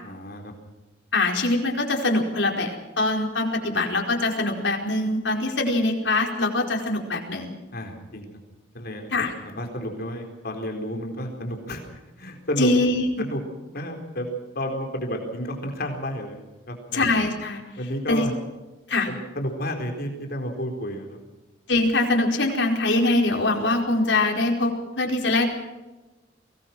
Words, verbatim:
อ๋อ อ่า ชีวิตมันก็จะสนุกคนละแบบ ตอน ตอนปฏิบัติเราก็จะสนุกแบบหนึ่ง ตอนทฤษฎีใน คลาส เราก็จะสนุกแบบหนึ่ง อา จริงครับ ก็เลยคส่ะ สามารถสรุปได้ว่าตอนเรียนรู้มันก็สนุก สจรนุก สิง นุกนะครับ แต่ตอนมาปฏิบัติจริงก็ค่อนข้างไส้เลยครับ ใชวันนี้ ่ ๆ แตวันนี้ก่็ จริง ค่ะ ส สนุกมากเลยที่ ที่ได้มาพูดคุยอะครับ จริงค่ะ สนุกเช่นกันค่ะ ยังไงเดี๋ยวหวังว่าคงจะได้พบเพื่อที่จะแลก